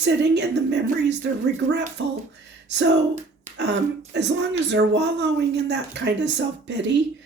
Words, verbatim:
sitting in the memories. They're regretful. So um, as long as they're wallowing in that kind of self-pity,